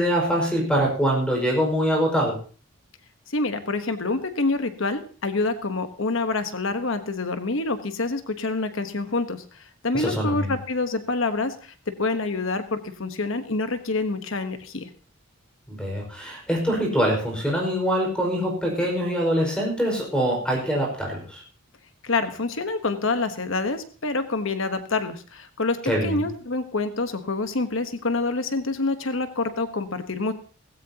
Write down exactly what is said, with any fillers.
Idea fácil para cuando llego muy agotado. Sí, mira, por ejemplo, un pequeño ritual ayuda como un abrazo largo antes de dormir o quizás escuchar una canción juntos. También Eso los suena juegos bien. rápidos de palabras te pueden ayudar porque funcionan y no requieren mucha energía. Veo. ¿Estos rituales funcionan igual con hijos pequeños y adolescentes o hay que adaptarlos? Claro, funcionan con todas las edades, pero conviene adaptarlos. Con los Qué pequeños bien. sirven cuentos o juegos simples y con adolescentes una charla corta o compartir mood.